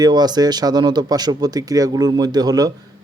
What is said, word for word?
আছে। সাধারণত পার্শ্ব প্রতিক্রিয়াগুলোর মধ্যে হলো